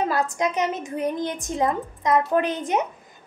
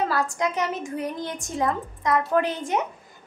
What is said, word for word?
মাছটাকে আমি ধুয়ে নিয়েছিলাম। তারপর এই যে